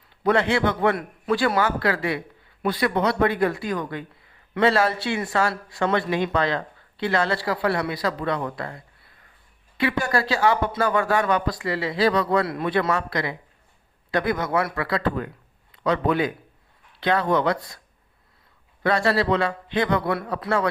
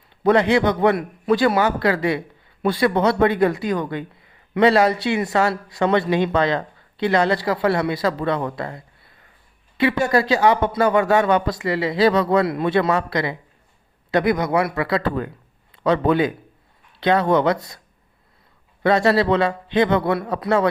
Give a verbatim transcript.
बोला, हे भगवान मुझे माफ़ कर दे, मुझसे बहुत बड़ी गलती हो गई। मैं लालची इंसान समझ नहीं पाया कि लालच का फल हमेशा बुरा होता है। कृपया करके आप अपना वरदान वापस ले लें, हे भगवान मुझे माफ़ करें। तभी भगवान प्रकट हुए और बोले, क्या हुआ वत्स? राजा ने बोला, हे भगवान अपना